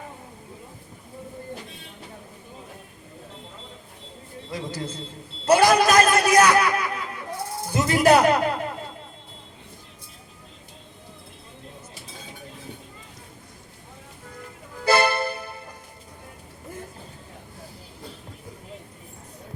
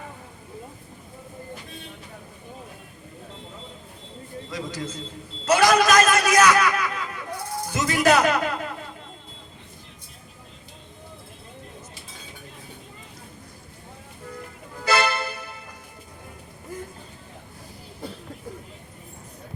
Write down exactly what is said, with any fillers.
programme চাই দিয়া জুবিনদা